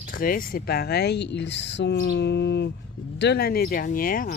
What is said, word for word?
traits, c'est pareil, ils sont de l'année dernière.